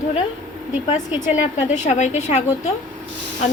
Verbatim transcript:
বন্ধুরা, দীপাস কিচেনে আপনাদের সবাইকে স্বাগত। আমি